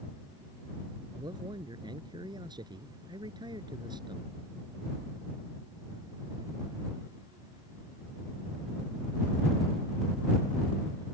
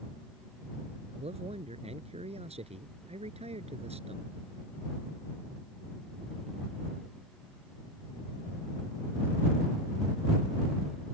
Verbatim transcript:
Full of wonder and curiosity, I retired to the stump.